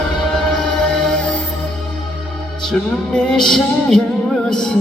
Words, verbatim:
จะมีฉันยังรู้สึก